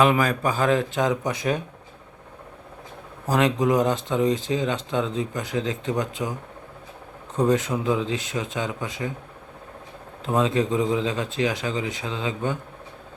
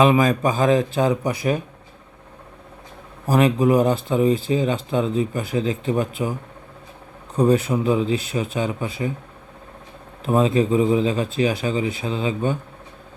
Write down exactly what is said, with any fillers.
লালমাই পাহাড়ের চারপাশে অনেকগুলো রাস্তা রয়েছে। রাস্তার দুই পাশে দেখতে পাচ্ছ খুবই সুন্দর দৃশ্য। চারপাশে তোমাদেরকে ঘুরে ঘুরে দেখাচ্ছি, আশা করি সাথে থাকবা।